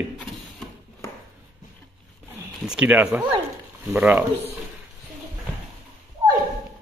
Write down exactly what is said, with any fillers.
Schidează. Bravo.